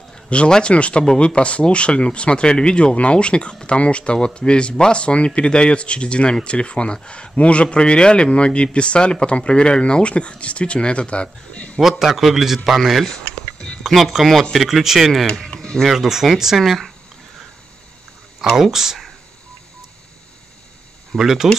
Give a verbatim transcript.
Желательно, чтобы вы послушали, ну, посмотрели видео в наушниках, потому что вот весь бас, он не передается через динамик телефона. Мы уже проверяли, многие писали, потом проверяли в наушниках, действительно это так. Вот так выглядит панель. Кнопка мод переключения между функциями. эй ю экс, Bluetooth